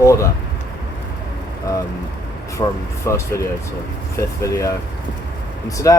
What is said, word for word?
order um, from first video to fifth video. And today